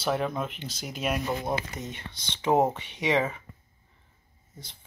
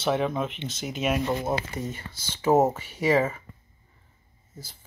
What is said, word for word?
So I don't know if you can see the angle of the stalk here is